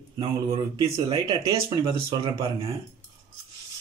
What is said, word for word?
நான் உங்களுக்கு ஒரு பீஸ் லைட்டாக டேஸ்ட் பண்ணி பார்த்துட்டு சொல்கிறேன் பாருங்கள்.